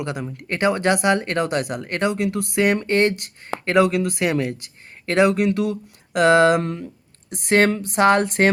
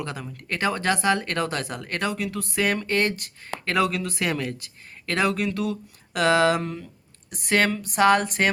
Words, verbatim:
Kolkata mint, এটাও যা সাল এটাও তাই সাল, এটাও কিন্তু সেম এজ, এটাও কিন্তু সেম এজ, এটাও কিন্তু সেম সাল সেম